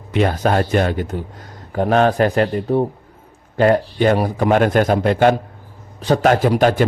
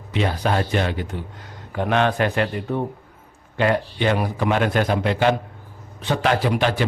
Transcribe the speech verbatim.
biasa aja gitu. Karena seset itu kayak yang kemarin saya sampaikan, setajam-tajam